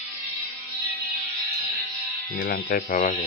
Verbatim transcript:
Ini lantai bawah ya.